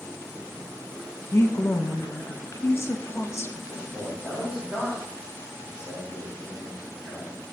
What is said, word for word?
He alone is the peace of us.